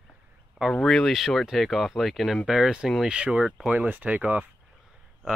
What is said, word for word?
a really short takeoff, like an embarrassingly short, pointless takeoff.